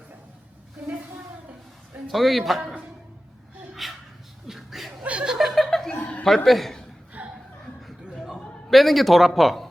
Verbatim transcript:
근데 사야 돼. 성혁이 발 발 빼. 빼는 게 덜 아파.